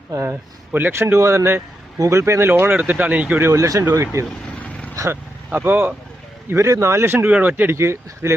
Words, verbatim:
ഒരു ലക്ഷം രൂപ തന്നെ ഗൂഗിൾ പേ നിന്ന് ലോൺ എടുത്തിട്ടാണ് എനിക്കൊരു ഒരു ലക്ഷം രൂപ കിട്ടിയത്. അപ്പോൾ ഇവർ നാല് ലക്ഷം രൂപയാണ് ഒറ്റയടിക്ക് ഇതിൽ